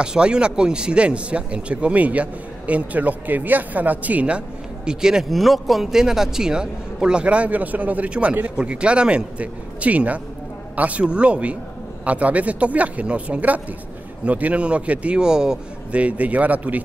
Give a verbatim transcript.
Hay una coincidencia, entre comillas, entre los que viajan a China y quienes no condenan a China por las graves violaciones a los derechos humanos. Porque claramente China hace un lobby a través de estos viajes, no son gratis, no tienen un objetivo de, de llevar a turistas.